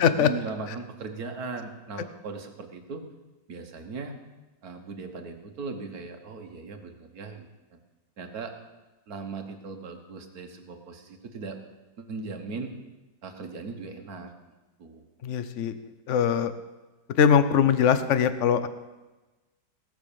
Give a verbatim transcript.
dan menyelamatkan pekerjaan. Nah, kalau udah seperti itu biasanya, eee, budaya Padangku tuh lebih kayak, "Oh iya ya bener ya," gitu kan. Ternyata nama titel bagus dari sebuah posisi itu tidak menjamin, eee, kerjaannya juga enak gitu. Iya sih, eee, berarti emang perlu menjelaskan ya kalau